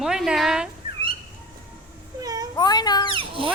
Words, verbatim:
Moina. Moina.